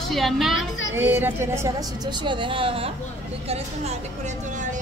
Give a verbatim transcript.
ciana. Eh, na twena ciana citũ ciothe haha. Tuikare tũhande kũrĩa tũrarĩ.